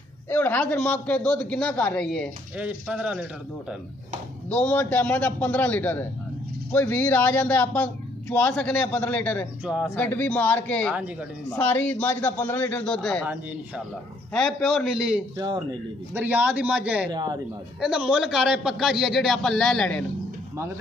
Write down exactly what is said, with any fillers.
ਇਹ ਹੁਣ ਹਾਜ਼ਰ ਮਾਪ ਕੇ ਦੁੱਧ ਕਿੰਨਾ ਕਰ ਰਹੀ ਹੈ? ਇਹ पंद्रह ਲੀਟਰ ਦੋ ਟਾਈਮ ਦੋਵਾਂ ਟਾਈਮਾਂ ਦਾ पंद्रह ਲੀਟਰ ਹੈ। ਕੋਈ ਵੀਰ ਆ ਜਾਂਦਾ ਆਪਾਂ ਚੁਆ ਸਕਨੇ ਆ पंद्रह ਲੀਟਰ ਗੱਡਵੀ ਮਾਰ ਕੇ? ਹਾਂਜੀ ਗੱਡਵੀ ਮਾਰ ਸਾਰੀ ਮੱਝ ਦਾ पंद्रह ਲੀਟਰ ਦੁੱਧ ਹੈ? ਹਾਂਜੀ ਇਨਸ਼ਾਅੱਲਾ ਹੈ। ਪਿਓਰ ਨੀਲੀ? ਪਿਓਰ ਨੀਲੀ ਦੀ ਦਰਿਆ ਦੀ ਮੱਝ ਹੈ। ਦਰਿਆ ਦੀ ਮੱਝ। ਇਹਦਾ ਮੁੱਲ ਕਰ ਹੈ ਪੱਕਾ ਜੀ ਜਿਹੜੇ ਆਪਾਂ ਲੈ ਲੈਣੇ ਨੇ? ਮੰਗਦੇ